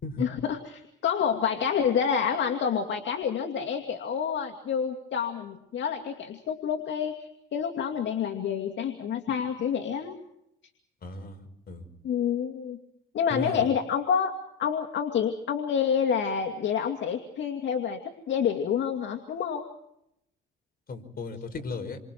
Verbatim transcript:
Có một vài cái thì sẽ là ám ảnh, còn một vài cái thì nó sẽ kiểu ờ, như cho mình nhớ lại cái cảm xúc lúc cái cái lúc đó mình đang làm gì, sẽ hành động ra sao, kiểu vậy á. À, ừ. Ừ. Nhưng mà Nhưng nếu vậy thì mà ông có ông ông chỉ ông nghe là vậy là ông sẽ thiên theo về thích giai điệu hơn hả, đúng không? không, tôi là tôi thích lời ấy.